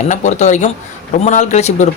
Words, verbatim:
என்னை பொறுத்த வரைக்கும் ரொம்ப நாள் கழிச்சு இப்படி ஒரு